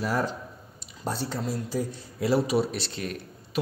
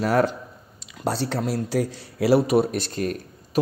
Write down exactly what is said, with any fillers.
Básicamente el autor es que